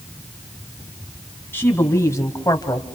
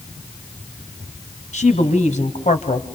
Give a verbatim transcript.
She believes in corporate